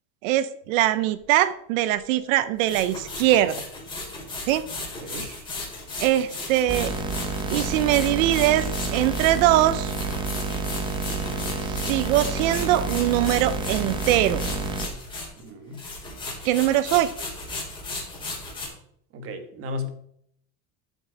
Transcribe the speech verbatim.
es la mitad de la cifra de la izquierda, ¿sí? Este, y si me divides entre dos, sigo siendo un número entero. ¿Qué número soy? Ok, nada más